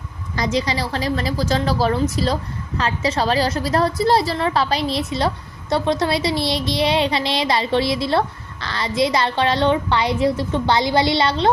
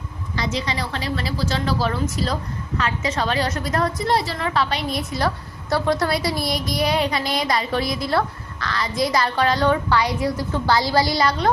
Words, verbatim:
আর যেখানে ওখানে মানে প্রচণ্ড গরম ছিল, হাঁটতে সবারই অসুবিধা হচ্ছিলো, ওই জন্য ওর পাপাই নিয়েছিল। তো প্রথমেই তো নিয়ে গিয়ে এখানে দাঁড় করিয়ে দিল, আর যে দাঁড় করালো ওর পায়ে যেহেতু একটু বালি বালি লাগলো